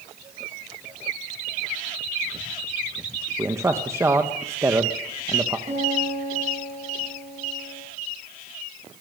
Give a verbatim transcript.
We entrust the shard, scarab, and the pup.